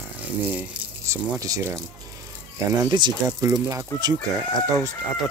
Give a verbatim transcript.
Nah, ini semua disiram. Dan nanti jika belum laku juga atau atau